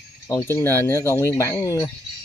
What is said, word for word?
Còn chân nền nữa còn nguyên bản